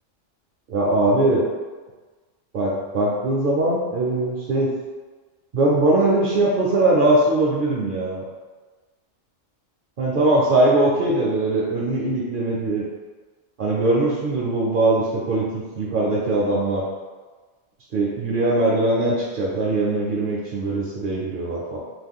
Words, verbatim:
Ya abi bak baktığın zaman e, şey ben bana öyle bir şey yapılsa ben rahatsız olabilirim ya. Hani tamam sahibi okey de böyle önünü iliklemedi. Hani görmüşsündür bu bazı işte politik yukarıdaki adamlar işte yürüyen merdivenden çıkacaklar yanına girmek için böyle sıraya giriyorlar falan.